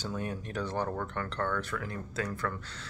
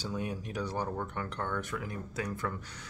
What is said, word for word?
and he does a lot of work on cars for anything from